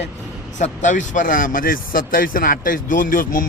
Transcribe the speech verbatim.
सत्तावीस पर म्हणजे सत्तावीस आणि अठ्ठावीस दोन दिवस मुंबई